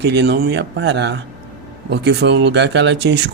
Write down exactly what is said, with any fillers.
que ele não ia parar, porque foi o lugar que ela tinha escolhido.